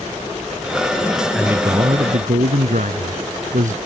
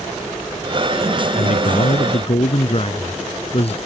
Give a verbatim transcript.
And the God of the golden dragon was